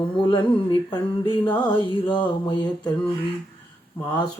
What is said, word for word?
ములన్ని పండినాయి రామయ్య తండ్రి మా